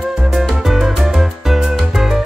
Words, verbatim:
(no speech)